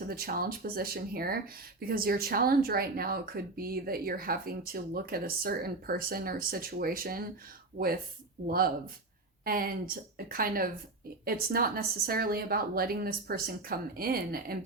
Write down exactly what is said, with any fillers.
to the challenge position here, because your challenge right now could be that you're having to look at a certain person or situation with love, and kind of, it's not necessarily about letting this person come in and